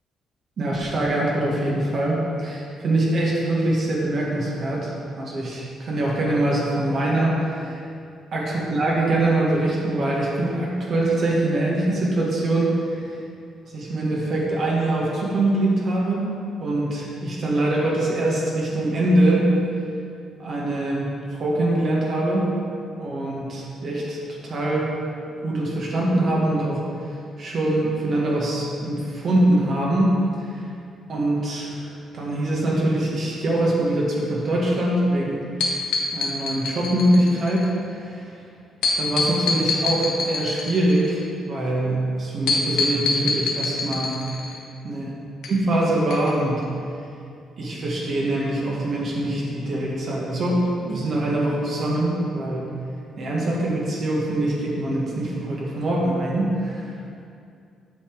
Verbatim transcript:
Ja, starke Antwort auf jeden Fall. Finde ich echt wirklich sehr bemerkenswert. Also ich kann dir auch gerne mal so von meiner aktuellen Lage gerne mal berichten, weil ich bin aktuell tatsächlich in 'ner ähnlichen Situation, dass ich im Endeffekt ein Jahr auf Zypern gelebt habe und ich dann leider Gottes erst Richtung Ende eine Frau kennengelernt habe und echt total gut uns verstanden haben und auch schon füreinander was empfunden haben. Und dann hieß es natürlich, ich gehe auch erst mal wieder zurück nach Deutschland wegen einer neuen Jobmöglichkeit. Dann war es natürlich auch eher schwierig, weil es für mich persönlich natürlich erst mal 'ne Phase war und ich verstehe nämlich auch die Menschen nicht, die direkt sagen: „So, wir sind nach einer Woche zusammen“, weil 'ne ernsthafte Beziehung, finde ich, geht man jetzt nicht von heute auf morgen ein.